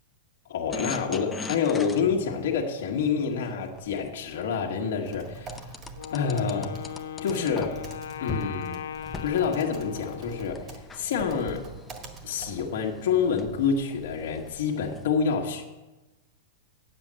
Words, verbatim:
哦，那我，哎呦，我跟你讲这个甜蜜蜜，那简直了，真的是，哎呀，就是，嗯，不知道该怎么讲，就是像喜欢中文歌曲的人，基本都要学